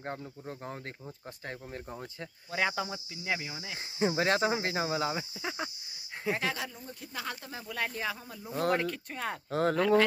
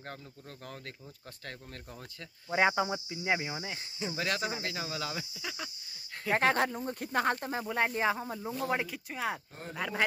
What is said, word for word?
आपने पूरा गांव देखो कस टाइप का मेरे गांव छे बरिया तो मत पिन्या भी होने बरिया तो हम बिना बोलावे काका घर लूंगा कितना हाल तो मैं बुला लिया हूं मैं लूंगा बड़े खिच्चू यार ओ लूंगा